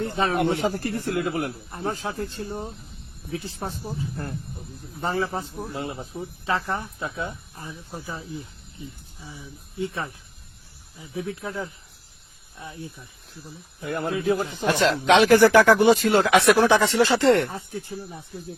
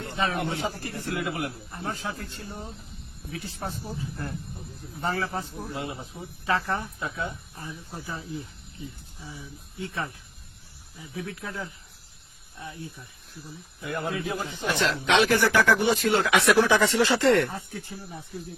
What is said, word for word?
আপনার সাথে কি কি ছিল এটা বলেন। আমার সাথে ছিল ব্রিটিশ পাসপোর্ট, হ্যাঁ, বাংলা পাসপোর্ট, বাংলা পাসপোর্ট, টাকা টাকা আর কয়টা ইয়ে ই কার্ড, ডেবিট কার্ড আর ই কার্ড। আচ্ছা, কালকে যে টাকাগুলো ছিল, আজকে কোনো টাকা ছিল সাথে? আজকে ছিল না, আজকে যে